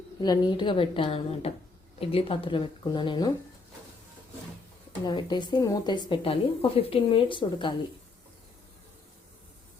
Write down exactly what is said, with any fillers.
ఇలా నీట్గా పెట్టాను అనమాట. ఇడ్లీ పాత్రలో పెట్టుకున్నా నేను. ఇలా పెట్టేసి మూత వేసి పెట్టాలి. ఒక ఫిఫ్టీన్ మినిట్స్ ఉడకాలి.